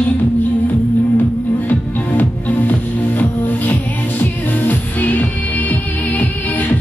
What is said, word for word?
(no speech)